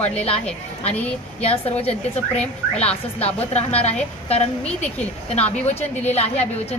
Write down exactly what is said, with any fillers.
वाढलेला आहे आणि या सर्व जनतेचं प्रेम मला असंच लाभत राहणार आहे, कारण मी देखील त्यांना अभिवचन दिलेलं आहे. अभिवचन